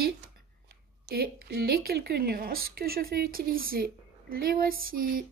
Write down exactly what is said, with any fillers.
et les quelques nuances que je vais utiliser. Les voici.